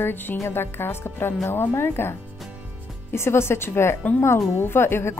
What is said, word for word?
verdinha da casca para não amargar. E se você tiver uma luva, eu recomendo